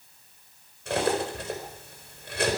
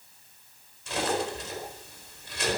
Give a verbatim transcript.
(no speech)